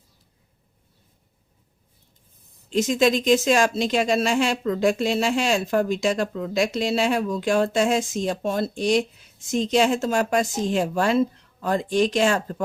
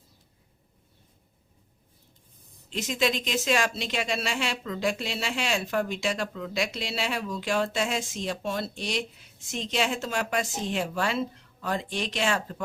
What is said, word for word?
इसी तरीके से आपने क्या करना है, प्रोडक्ट लेना है, अल्फ़ा बीटा का प्रोडक्ट लेना है। वो क्या होता है, सी अपॉन ए। सी क्या है तुम्हारे पास, सी है वन और ए क्या है आपके पास